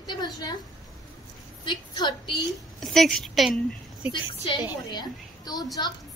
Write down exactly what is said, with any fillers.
कितने बज रहे हैं? Six thirty six ten six ten हो रहे हैं। तो जब